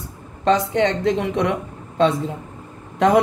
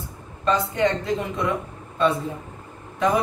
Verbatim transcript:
পাঁচ কে এক দিয়ে গুণ করো, পাঁচ গ্রাম। তাহলে